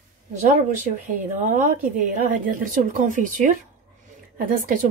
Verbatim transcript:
نجربوا شي وحيده كي دايره. هذه درتو بالكونفيتور، هذا سقيتو